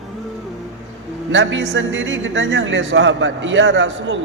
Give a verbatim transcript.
Nabi sendiri ditanya oleh sahabat, "Ya Rasulullah,